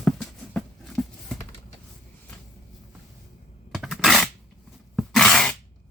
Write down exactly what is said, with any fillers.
(no speech)